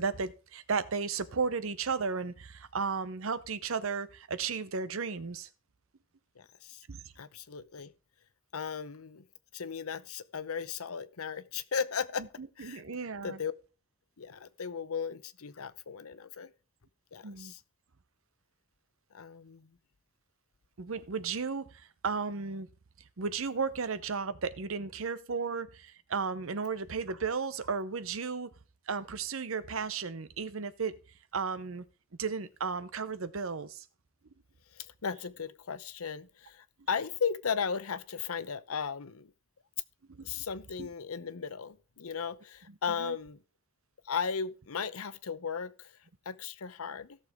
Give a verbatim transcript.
that they that they supported each other and um, helped each other achieve their dreams. Yes, absolutely. Um, to me, that's a very solid marriage. that Yeah. they, yeah, they were willing to do that for one another. Yes. Um, Would would you um would you work at a job that you didn't care for um in order to pay the bills, or would you um, pursue your passion even if it um didn't um cover the bills? that's a good question. I think that I would have to find a um, something in the middle. You know, um, I might have to work extra hard